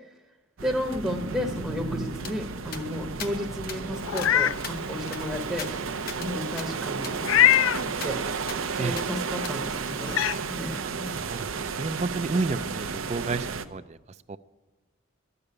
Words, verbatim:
でロンドンでその翌日にあのもう当日にパスポートを発行してもらえて日本大使館に行ってそれで助かったんですけど、うん、本当に運よく妨害者の方でパスポート